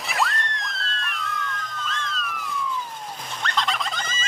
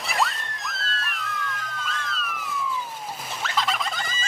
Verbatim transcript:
(no speech)